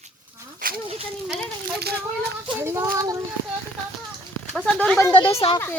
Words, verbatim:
Ha? Anong gitanin mo? Hala, nanginig ako. Basta doon banda daw sa akin.